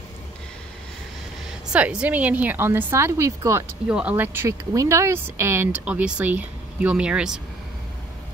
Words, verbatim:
So zooming in here on this side, we've got your electric windows and obviously your mirrors.